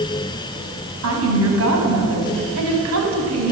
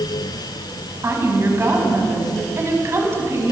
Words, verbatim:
I am your godmother, and have come to pay